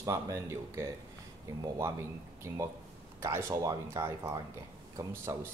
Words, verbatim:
Smart Manual 嘅螢幕畫面，螢幕解鎖畫面介翻嘅。咁首